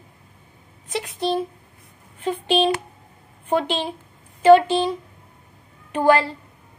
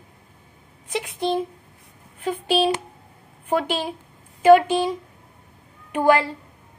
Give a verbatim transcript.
sixteen, fifteen, fourteen, thirteen, twelve,